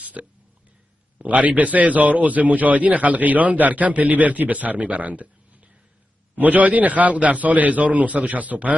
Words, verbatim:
قریب به سه هزار عضو مجاهدین خلق ایران در کمپ لیبرتی به سر میبرند. مجاهدین خلق در سال هزار و نهصد و شصت و پنج